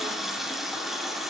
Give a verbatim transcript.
(no speech)